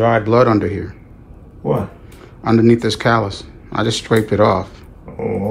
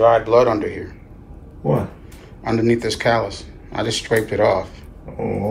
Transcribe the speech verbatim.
Dried blood under here. What? Underneath this callus. I just scraped it off. Oh.